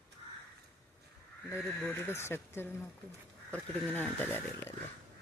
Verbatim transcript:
ഒരു ബോഡിയുടെ സ്ട്രക്ചർ നോക്കൂ, കുറച്ചുകൂടി ഇങ്ങനെ ആയിട്ടല്ലേ അറിയുള്ളൂ.